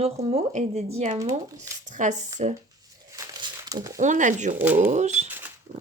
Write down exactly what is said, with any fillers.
normaux et des diamants strass. Donc on a du rose.